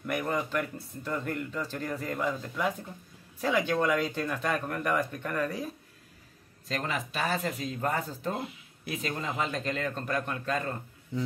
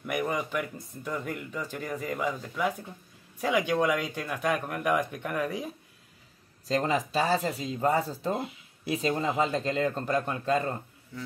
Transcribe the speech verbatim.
Me llevó dos, dos chorizos así de vasos de plástico. Se los llevó la víctima, estaba como andaba explicando de día. Según unas tazas y vasos, todo. Y según una falda que le iba a comprar con el carro.